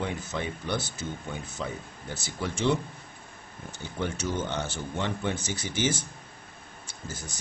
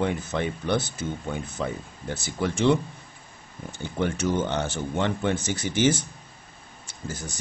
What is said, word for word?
point five plus two point five, that's equal to equal to uh, so one point six it is, this is